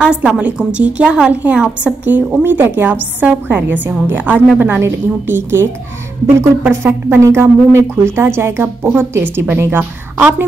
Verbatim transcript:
अस्सलाम वालेकुम जी, क्या हाल है आप सबके। उम्मीद है कि आप सब खैरियत से होंगे। आज मैं बनाने लगी हूँ टी केक। बिल्कुल परफेक्ट बनेगा, मुंह में घुलता जाएगा, बहुत टेस्टी बनेगा। आपने